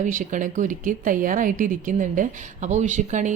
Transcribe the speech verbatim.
വിഷുക്കണൊക്കെ ഒരുക്കി തയ്യാറായിട്ടിരിക്കുന്നുണ്ട്. അപ്പോൾ വിഷുക്കണി